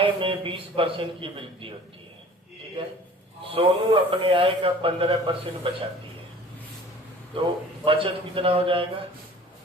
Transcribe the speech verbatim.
में बीस परसेंट की वृद्धि होती है, ठीक है। सोनू अपने आय का पंद्रह परसेंट बचाती है, तो बचत कितना हो जाएगा?